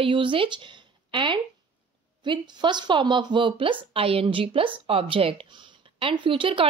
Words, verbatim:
usage and with first form of verb plus ing plus object. And future